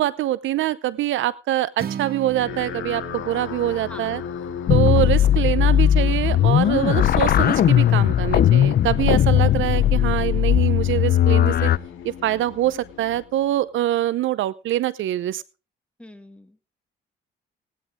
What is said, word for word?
बातें होती हैं ना, कभी आपका अच्छा भी हो जाता है, कभी आपका बुरा भी हो जाता हाँ। है। तो रिस्क लेना भी चाहिए और मतलब सोच-समझ के भी काम करने चाहिए। कभी ऐसा लग रहा है कि हाँ, नहीं मुझे रिस्क लेने से ये फ़ायदा हो सकता है तो अ, नो डाउट लेना चाहिए रिस्क। हुँ।